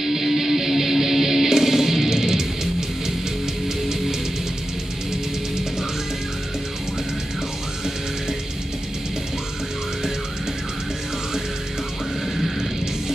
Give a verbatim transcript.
(no speech)